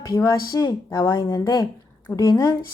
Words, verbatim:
B와 C 나와 있는데 우리는